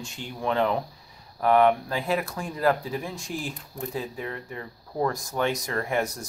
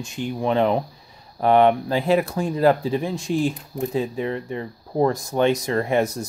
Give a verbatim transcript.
DaVinci one point oh. Um, I had to clean it up. The DaVinci with it, their their poor slicer has this